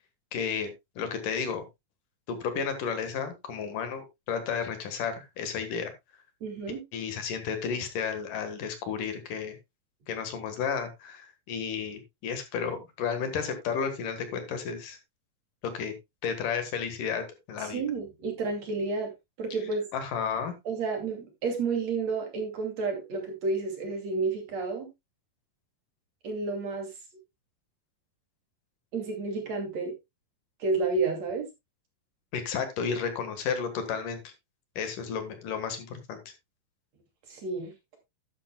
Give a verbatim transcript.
que lo que te digo, tu propia naturaleza como humano trata de rechazar esa idea y, Ujú. y se siente triste al, al descubrir que, que no somos nada. Y, y eso, pero realmente aceptarlo al final de cuentas es lo que te trae felicidad en la vida. Sí, y tranquilidad, porque pues, Ajá, o sea, me- es muy lindo encontrar lo que tú dices, ese significado en lo más insignificante que es la vida, ¿sabes? exacto, y reconocerlo totalmente. Eso es lo, me- lo más importante. Sí.